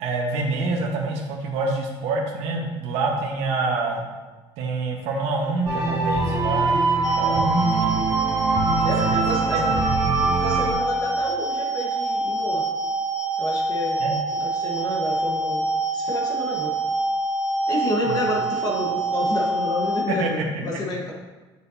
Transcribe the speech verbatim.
É, Veneza também, se for que gosta de esportes, né? Lá tem a tem Fórmula um que acontece lá. Essa, essa, essa, essa semana vai ter até o G P de Imola. Eu acho que é, é final de semana da Fórmula um. Esse final de semana agora. Enfim, eu lembro que agora que eu tô falando, falando da Fórmula um, vai ser bem então.